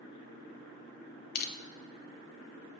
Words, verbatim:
(no speech)